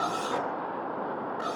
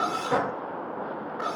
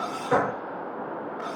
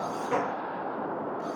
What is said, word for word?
(no speech)